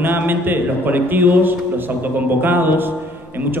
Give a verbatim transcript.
Nuevamente, los colectivos, los autoconvocados, en muchos